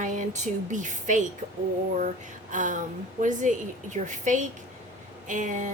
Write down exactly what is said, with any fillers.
trying to be fake, or um, what is it? You're fake and